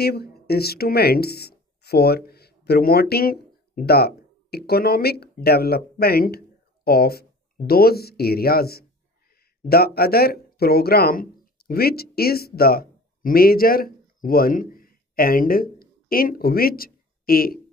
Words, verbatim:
instruments for promoting the economic development of those areas. The other program, which is the major one and in which a